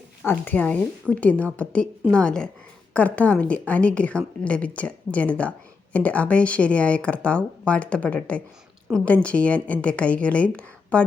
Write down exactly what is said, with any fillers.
അധ്യായം നൂറ്റി നാൽപ്പത്തി നാല്. കർത്താവിൻ്റെ അനുഗ്രഹം ലഭിച്ച ജനത. എൻ്റെ അഭയശരിയായ കർത്താവ് വാഴ്ത്തപ്പെടട്ടെ. യുദ്ധം ചെയ്യാൻ എൻ്റെ കൈകളെയും